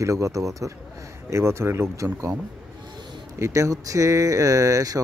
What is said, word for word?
ছিল গত বছর, এই বছরে লোকজন কম। এটা হচ্ছে